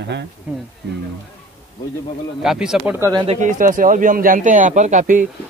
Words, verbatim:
काफी सपोर्ट कर रहे हैं। देखिए इस तरह से और भी हम जानते हैं यहाँ पर काफी